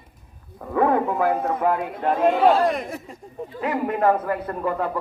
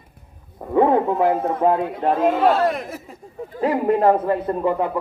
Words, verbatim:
seluruh pemain terbaik dari tim Minang Selection Kota